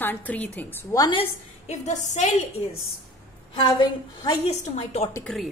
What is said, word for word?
understand three things. One is, if the cell is having highest mitotic rate,